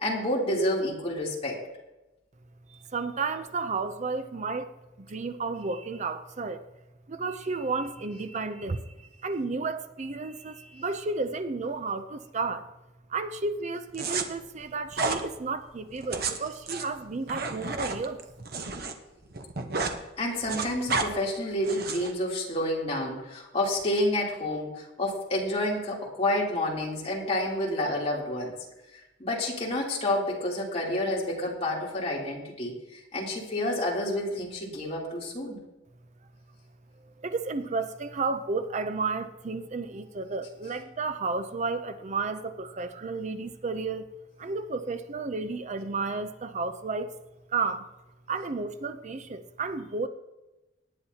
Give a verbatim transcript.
and both deserve equal respect. Sometimes the housewife might dream of working outside because she wants independence and new experiences, but she doesn't know how to start. And she fears people will say that she is not capable because she has been at home for years. And sometimes a professional lady dreams of slowing down, of staying at home, of enjoying qu- quiet mornings and time with lo- loved ones. But she cannot stop because her career has become part of her identity and she fears others will think she gave up too soon. It is interesting how both admire things in each other. Like the housewife admires the professional lady's career, and the professional lady admires the housewife's calm and emotional patience, and both